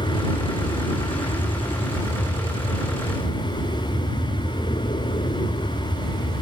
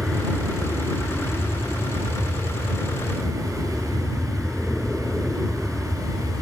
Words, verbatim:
(no speech)